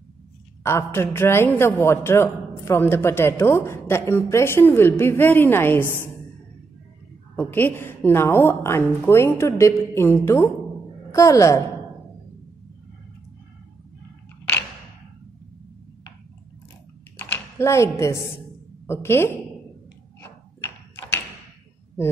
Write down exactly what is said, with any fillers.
After drying the water from the potato, the impression will be very nice. Okay, now I'm going to dip into color. Like this. Okay.